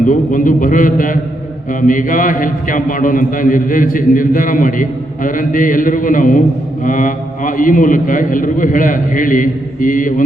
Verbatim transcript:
ಒಂದು ಬೃಹತ್ mega health camp ಮಾಡೋಣ ಅಂತ ನಿರ್ಧರಿಸಿ ನಿರ್ಧಾರ ಮಾಡಿ ಅದರಂತೆ ಎಲ್ಲರಿಗೂ ನಾವು ಈ ಮೂಲಕ ಎಲ್ಲರಿಗೂ ಹೇಳ ಹೇಳಿ ಈ